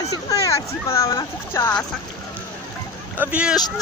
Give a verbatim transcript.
Jak ci podała na tych czasach. A wiesz,